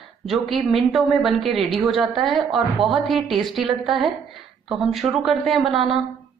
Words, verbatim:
जो कि मिनटों में बन के रेडी हो जाता है और बहुत ही टेस्टी लगता है। तो हम शुरू करते हैं बनाना।